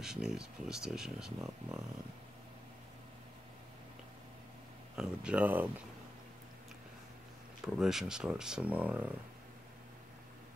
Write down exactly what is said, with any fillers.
She needs a PlayStation, it's not mine. I have a job. Probation starts tomorrow.